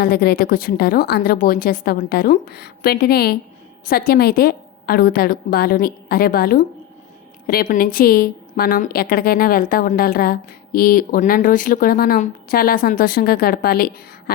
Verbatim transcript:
వాళ్ళ దగ్గర అయితే కూర్చుంటారు. అందరూ భోంచేస్తూ ఉంటారు. వెంటనే సత్యం అయితే అడుగుతాడు బాలుని, అరే బాలు, రేపు నుంచి మనం ఎక్కడికైనా వెళ్తూ ఉండాలిరా. ఈ ఉన్న రోజులు కూడా మనం చాలా సంతోషంగా గడపాలి.